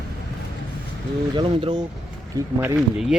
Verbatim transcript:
તો ચાલો મિત્રો કીક મારી જઈએ.